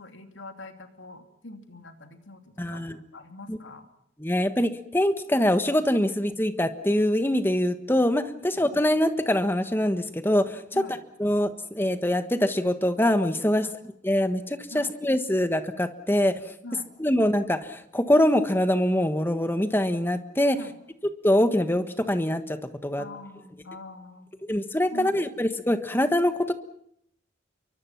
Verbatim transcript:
影響を与えたこう転機になった出来事とかありますか？ね、やっぱり転機からお仕事に結びついたっていう意味で言うと、まあ、私は大人になってからの話なんですけど、ちょっとあはい。の、えーと、やってた仕事がもう忙しすぎて、めちゃくちゃストレスがかかって、ですはい。ぐもうなんか心も体ももうボロボロみたいになって、はい。でちょっと大きな病気とかになっちゃったことがあってですああ、ね。あでもそれあ、からやっぱりすごい体のこと